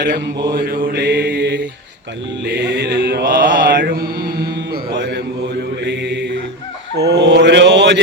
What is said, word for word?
പരമ്പൊരുളേ കല്ലേരിൽ വാഴും പരമ്പൊരുളേ ഓരോ